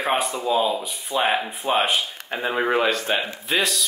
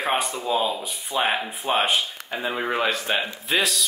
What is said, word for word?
across the wall was flat and flush, and then we realized that this